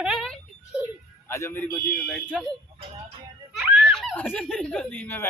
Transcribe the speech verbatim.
आजा मेरी गोदी में बैठ जा, आजा मेरी गोदी में बैठ।